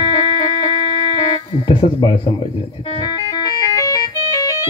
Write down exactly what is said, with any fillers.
तसंच बाळ संभाजी.